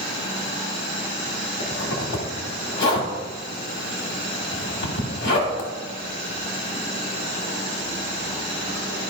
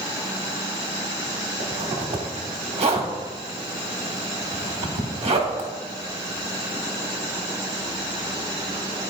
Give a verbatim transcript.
(no speech)